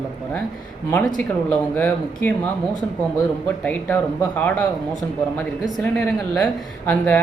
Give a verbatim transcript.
சொல்ல போகிறேன். மலச்சிக்கல் உள்ளவங்க முக்கியமாக மோஷன் போகும்போது ரொம்ப டைட்டாக ரொம்ப ஹார்டாக மோஷன் போகிற மாதிரி இருக்குது. சில நேரங்களில் அந்த